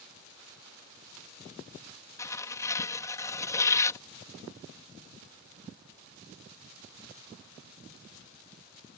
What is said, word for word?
(no speech)